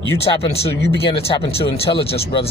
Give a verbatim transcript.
You tap into, you begin to tap into intelligence, brothers